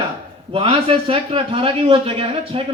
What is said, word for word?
वहां से सेक्टर अठारह की वो जगह है ना, छह